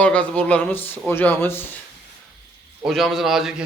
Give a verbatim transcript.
Gazı borularımız, ocağımız. Ocağımızın acil